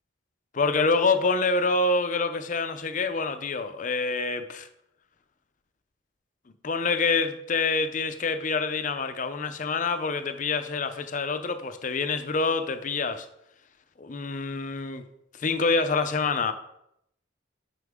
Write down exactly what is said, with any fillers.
Porque luego ponle, bro, que lo que sea, no sé qué. Bueno, tío, eh, pf, ponle que te tienes que pirar de Dinamarca una semana porque te pillas en la fecha del otro, pues te vienes, bro, te pillas mm, cinco días a la semana